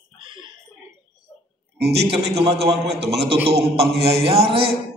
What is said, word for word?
Hindi kami gumagawang kwento, mga totoong pangyayari.